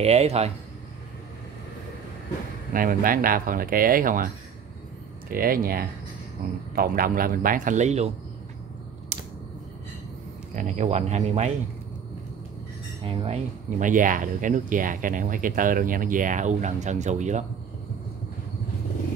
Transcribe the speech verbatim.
cây ế thôi. Nay mình bán đa phần là cây ế không à, cây ế nhà, còn tồn đồng là mình bán thanh lý luôn. Cây này cái hoành hai mươi mấy, hai mươi mấy nhưng mà già được, cái nước già. Cây này không phải cây tơ đâu nha, nó già u nần sần sùi vậy đó.